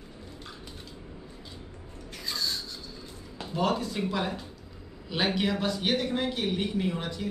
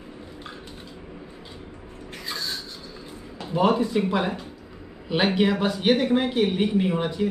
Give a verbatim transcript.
बहुत ही सिंपल है, लग गया। बस ये देखना है कि लीक नहीं होना चाहिए।